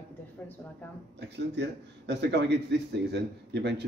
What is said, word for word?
Make a difference when I can. Excellent, yeah. Let's take on against this season. You mentioned